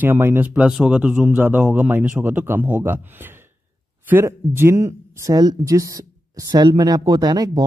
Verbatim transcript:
या minus, plus होगा तो जूम ज़्यादा होगा, माइनस होगा तो कम होगा। फिर जिन सेल जिस सेल मैंने आपको बताया ना एक